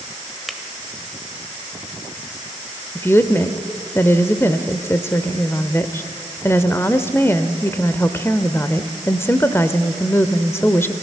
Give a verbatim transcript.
"If you admit that it is a benefit," said Sergei Ivanovich, "then as an honest man you cannot help caring about it and sympathizing with the movement and so wish it